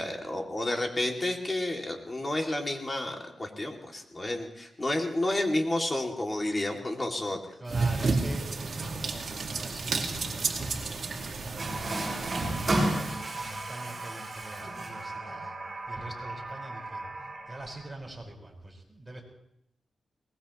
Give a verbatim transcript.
Eh, o, o de repente es que no es la misma cuestión, pues, no es, no es, no es el mismo son, como diríamos nosotros. Claro, es que España puede crear diversidad y el resto de España dice, ya la sidra no sabe igual. Pues debe